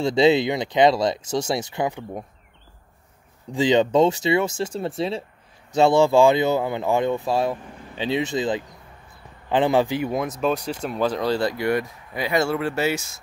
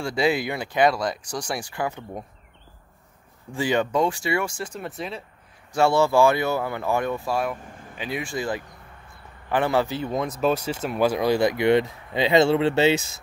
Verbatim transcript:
of the day, you're in a Cadillac, so this thing's comfortable. The uh, Bose stereo system that's in it, because I love audio, I'm an audiophile, and usually, like, I know my V one's Bose system wasn't really that good, and it had a little bit of bass,